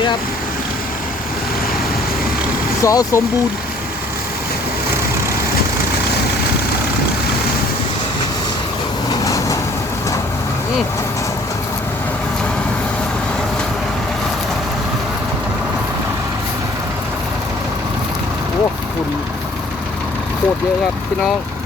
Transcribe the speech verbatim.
ครับสอสมบูรณ์โอ้คุณโคตรเยอะครับพี่น้อง